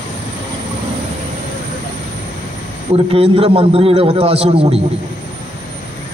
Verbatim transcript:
ഒരു കേന്ദ്രമന്ത്രിയുടെ ഒത്താശയോടുകൂടി